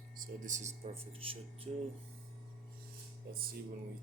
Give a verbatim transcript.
So this is perfect shot too. Let's see when we